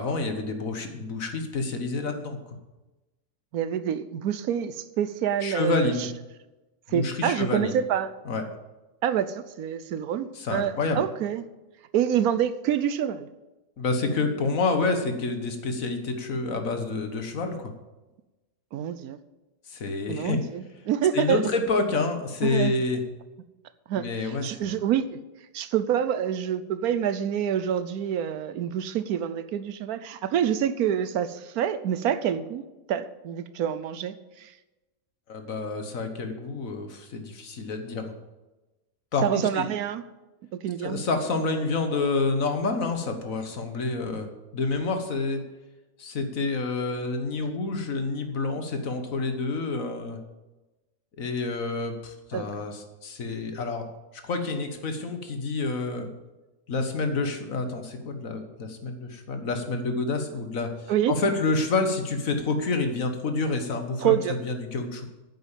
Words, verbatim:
Avant, il y avait des broche- boucheries spécialisées là-dedans, quoi. Il y avait des boucheries spéciales, heu, Chevaline, ch c'est boucherie ah, je connaissais Chevaline. pas. Ouais, Ah bah tiens, c'est c'est drôle. c'est Heu, incroyable. OK, et ils vendaient que du cheval? Bah, c'est que pour moi, ouais, c'est que des spécialités de che à base de de cheval, quoi. Mon Dieu, C'est mon Dieu. c'est une autre époque, hein, Ouais. c'est mais ouais. Je je oui, je peux pas je peux pas imaginer aujourd'hui, heu, une boucherie qui vendrait que du cheval. Après, je sais que ça se fait, mais ça a quel goût? Tu as vu que tu en mangeais? Heu, bah, ça a quel goût? Heu, c'est difficile à te dire. Ça Par contre, ressemble à c'est rien? Aucune ça viande? ça ressemble à une viande, heu, normale, hein, ça pourrait ressembler, heu, de mémoire, c'est c'était, heu, ni rouge, ni blanc, c'était entre les deux. heu et heu, ça D'accord. c'est alors, je crois qu'il y a une expression qui dit, heu, de la semelle de chev attends, c'est quoi de la de la semelle de cheval? De la semelle de godasse ou de la en Oui, fait, le cheval, si tu le fais trop cuire, il devient trop dur et c'est trop imbouffable, ça dur. devient du caoutchouc.